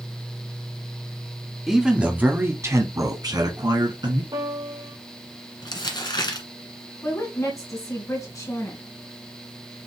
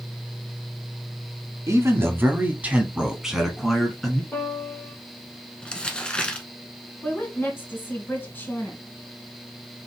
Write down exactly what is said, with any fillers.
Even the very tent ropes had acquired a... We went next to see Bridget Shannon.